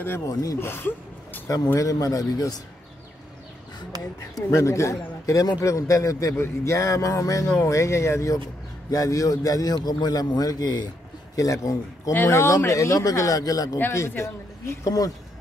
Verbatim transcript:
Eres bonita. Esta mujer es maravillosa. Bueno, que, queremos preguntarle a usted, ya más o menos ella ya dio, ya dio, ya dijo cómo es la mujer que, que la, cómo el es el hombre, el hombre que la, que la conquista. ¿Cómo?